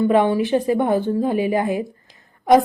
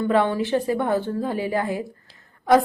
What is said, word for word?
Brownish असे भाजून झालेले आहेत।